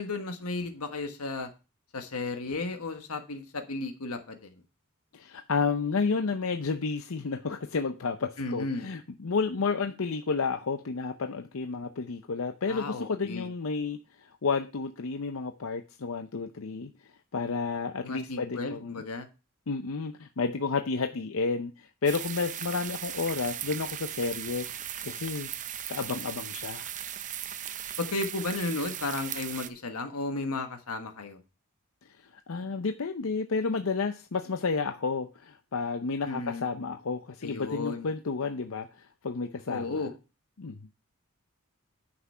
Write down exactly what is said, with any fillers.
Do'n mas mahilig ba kayo sa sa serye o sa peli sa pelikula pa din? Um, ngayon na medyo busy 'no, kasi magpapasko, Mhm. mul more on pelikula ako, pinapanood ko yung mga pelikula. Pero Ah, gusto ko din yung okey. may one, two, three, may mga parts na one, two, three para at Mga least puwede sequel kong kumbaga? mm, puwede kong hati-hatiin. Pero kung mas marami akong oras, do'n ako sa serye kasi kaabang-abang siya. 'Pag kayo po ba nanonood parang kayong mag-isa lang o may mga kasama kayo? Ah, depende, pero madalas mas masaya ako 'pag may Mhm, nakakasama ako kasi iba din yung ayun. kuwentuhan 'di ba, 'pag may kasama. Oo. Hmm.